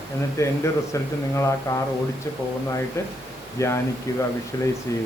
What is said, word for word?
എന്നിട്ട് എൻ്റെ റിസൾട്ട് നിങ്ങൾ ആ കാർ ഓടിച്ച് പോകുന്നതായിട്ട് ധ്യാനിക്കുക, വിഷ്വലൈസ് ചെയ്യുക.